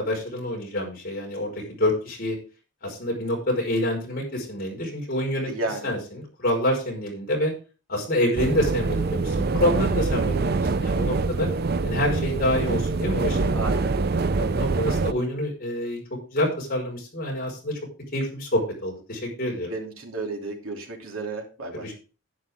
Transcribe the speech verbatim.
arkadaşlarınla oynayacağın bir şey. Yani, oradaki dört kişiyi aslında bir noktada eğlendirmek de senin elinde. Çünkü oyun yöneticisi Yani. sensin, kurallar senin elinde ve aslında evreni de sen belirlemişsin, kuralları da sen belirlemişsin. Yani, bir noktada, hani, her şey daha iyi olsun diye uğraşıyorsun. Aynen. Bir noktada aslında oyununu, eee, çok güzel tasarlamışsın ve, hani, aslında çok da keyifli bir sohbet oldu. Teşekkür ediyorum. Benim için de öyleydi. Görüşmek üzere. Baybay. Görüş